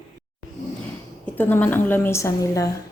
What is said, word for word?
Ito naman ang lamesa nila.